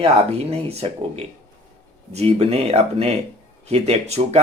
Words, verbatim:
आ भी नहीं सकोगे। जीव ने अपने हित इच्छु का